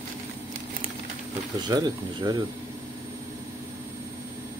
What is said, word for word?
Как-то жарят, не жарят.